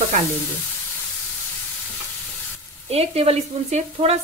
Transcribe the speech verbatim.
पका लेंगे। एक टेबल स्पून से थोड़ा